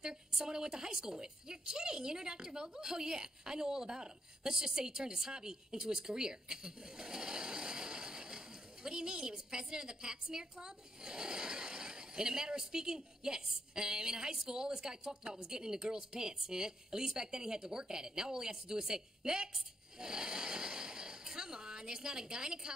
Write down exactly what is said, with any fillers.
They're someone I went to high school with. You're kidding. You know Doctor Vogel? Oh, yeah. I know all about him. Let's just say he turned his hobby into his career. What do you mean? He was president of the Pap Smear Club? In a matter of speaking, yes. Uh, in high school, all this guy talked about was getting into girls' pants. Yeah? At least back then he had to work at it. Now all he has to do is say, next! Come on, there's not a gynecologist